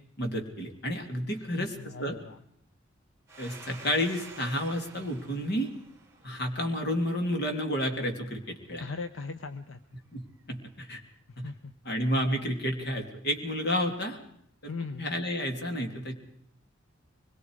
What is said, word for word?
मदत केली आणि अगदी खरंच तसं अ, सकाळी सहा वाजता उठून मी हाका मारून-मारून मुलांना गोळा करायचो क्रिकेट खेळायला. अरे काय सांगताय? आणि मग आम्ही क्रिकेट खेळायचो. एक मुलगा होता, तर हं, तो हं. खेळायला यायचा नाही. तर त्या